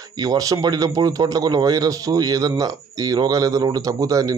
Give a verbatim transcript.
ఈ వర్షం పడినప్పుడు తోటలకు ఉన్న వైరస్ ఏదన్నా ఈ రోగాలు ఏదైనా ఉంటే తగ్గుతాయని